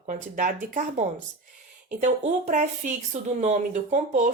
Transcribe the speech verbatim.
quantidade de carbonos. Então, o prefixo do nome do composto